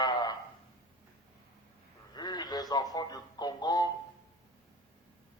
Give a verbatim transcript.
a vu les enfants du Congo